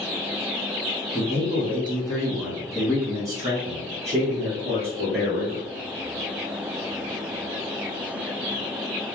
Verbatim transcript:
In April of eighteen thirty-one, they recommenced trekking, shaping their course for Bear River.